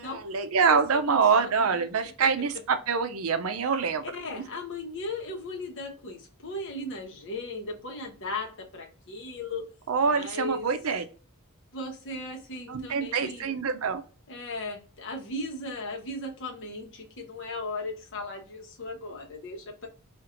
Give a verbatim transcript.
Então, legal, dá uma ordem: "Olha, vai ficar aí nesse papel aí, amanhã eu lembro". É, amanhã eu vou lidar com isso. Põe ali na agenda, põe a data para aquilo, Olha, isso é uma boa mas ideia. você, assim, Não tentei isso também, ainda não. é, avisa avisa a tua mente que não é a hora de falar disso agora, deixa